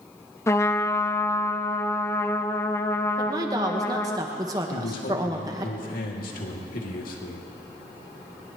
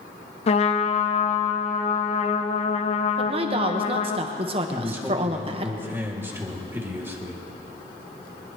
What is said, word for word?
But my doll was not stuffed with sawdust for all of that. Hands to him piteously.